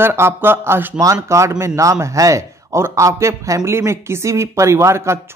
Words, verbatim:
अगर आपका आयुष्मान कार्ड में नाम है और आपके फैमिली में किसी भी परिवार का